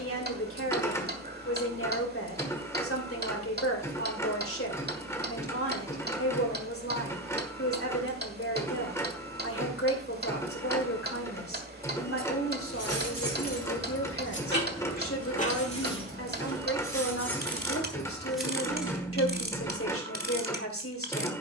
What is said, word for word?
The end of the caravan was a narrow bed, something like a berth on board ship, and on it a woman was lying, who was evidently very ill. I had grateful thoughts of all your kindness, and my only sorrow was that you, your dear parents, should regard me as ungrateful enough to guilty of stealing your dinner. Choking sensation appeared to have seized him,